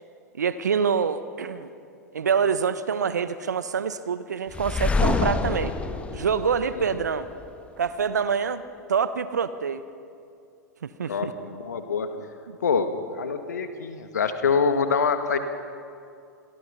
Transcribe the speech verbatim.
E aqui no, em Belo Horizonte tem uma rede que chama Sam Escudo que a gente consegue comprar também. Jogou ali, Pedrão? Café da manhã, top proteico. Top, uma boa. Pô, anotei aqui. Acho que eu vou dar uma saída.